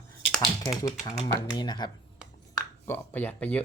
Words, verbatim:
ทำแค่ชุดถังน้ำมันนี้นะครับก็ประหยัดไปเยอะ